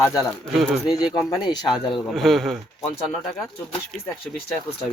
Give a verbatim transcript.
শাহজালাল, যে কোম্পানি এই শাহজালাল কোম্পানি, পঞ্চান্ন টাকা চব্বিশ পিস একশো বিশ টাকা খুচরা।